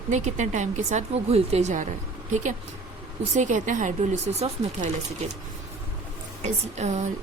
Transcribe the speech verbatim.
कितने कितने टाइम के साथ वो घुलते जा रहा है, ठीक है, उसे कहते हैं हाइड्रोलिसिस ऑफ मिथाइल एसीटेट। इस